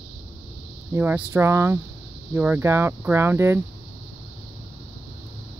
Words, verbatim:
You are strong. You are grounded.